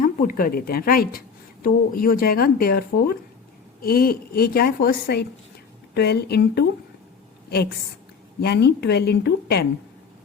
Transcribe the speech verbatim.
हम पुट कर देते हैं, राइट। तो ये हो जाएगा देयरफॉर ए ए क्या है first side, twelve into x यानी ट्वेल्व इंटू टेन,